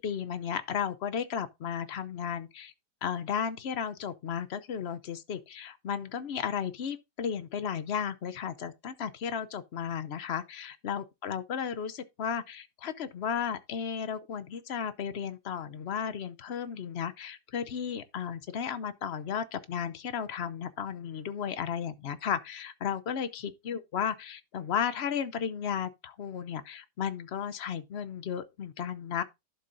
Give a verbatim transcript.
ปีมาเนี้ย เราก็ได้กลับมาทำงาน เอ่อ ด้านที่เราจบมา ก็คือ Logistics มันก็มีอะไรที่เปลี่ยนไปหลายอย่างเลยค่ะ จากตั้งแต่ที่เราจบมาอะนะคะ เรา เราก็เลยรู้สึกว่า ถ้าเกิดว่า เอ๊ เราควรที่จะไปเรียนต่อ หรือว่าเรียนเพิ่มดีนะ เพื่อที่ อ่า จะได้เอามาต่อยอดกับงานที่เราทำ ณ ตอนนี้ด้วย อะไรอย่างเงี้ยค่ะ เราก็เลยคิดอยู่ว่า แต่ว่าถ้าเรียนปริญญาโทเนี่ย มันก็ใช้เงินเยอะเหมือนกันนะ